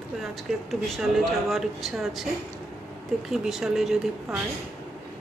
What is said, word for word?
তো আজকে একটু বিশালে যাওয়ার ইচ্ছা আছে, দেখি বিশালে যদি পাই